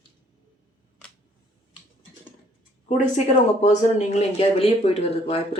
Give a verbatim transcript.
கூடிய சீக்கிரம் உங்கள் பர்சனும் நீங்களும் எங்கேயாவது வெளியே போயிட்டு வரதுக்கு வாய்ப்பு